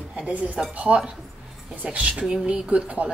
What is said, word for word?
And this is the pot. It's extremely good quality.